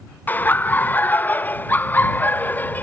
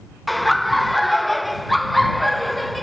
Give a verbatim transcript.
(no speech)